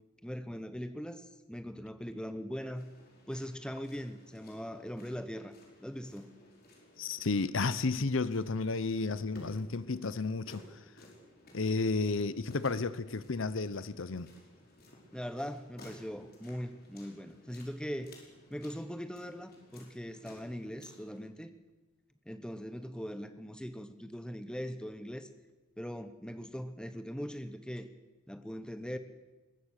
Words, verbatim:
que me recomienda películas, me encontré una película muy buena, pues se escuchaba muy bien, se llamaba El hombre de la Tierra. ¿La has visto? Sí, ah, sí, sí, yo, yo también la vi hace, un- hace un tiempito, hace no mucho. Eh, ¿y qué te pareció? ¿Qué, qué opinas de la situación? La verdad, me pareció muy, muy buena. O sea, siento que me costó un poquito verla porque estaba en inglés totalmente. Entonces me tocó verla como sí, con subtítulos en inglés y todo en inglés. Pero me gustó, la disfruté mucho, siento que la pude entender.